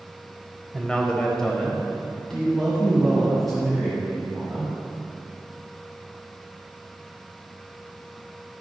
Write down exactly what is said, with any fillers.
And now that I've done it, do you love me well enough to marry me, Mona?